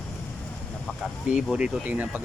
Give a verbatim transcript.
Napaka-bibo dito, tingnan pag